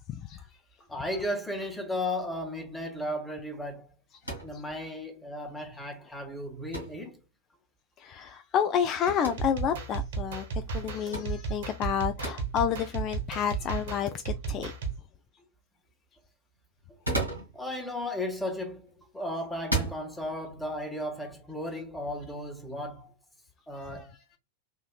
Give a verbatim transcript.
I just finished the uh, Midnight Library, but my uh, my hack. Have you read it? Oh, I have. I love that book. It really made me think about all the different paths our lives could take. I know it's such a uh, packed concept. The idea of exploring all those what uh,